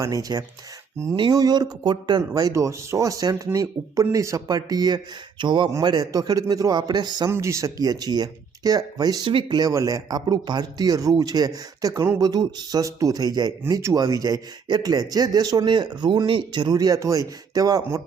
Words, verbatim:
છે. New York cotton વાયદો સો સેન્ટની ઉપરની સપાટીએ જોવા મળે તો ખેડૂત મિત્રો આપણે સમજી શકીએ છીએ કે વૈશ્વિક લેવલે આપણું ભારતીય રૂ છે તે ઘણું બધું સસ્તું થઈ જાય, નીચું આવી જાય. એટલે જે દેશોને રૂની જરૂરિયાત હોય તેવા મોટા